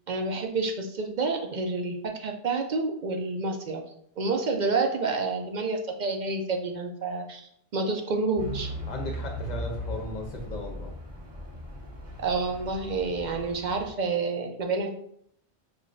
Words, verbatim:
أنا ما باحبش في الصيف ده غير الفاكهة بتاعته والمصيف، والمصيف دلوقتي بقى لمن يستطيع إليه سبيلًا، فما تذكرهوش. عندِك حق فعلًا في حوار المصيف ده والله. آه والله يعني مش عارفة إحنا بقينا